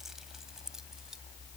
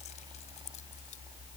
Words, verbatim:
(no speech)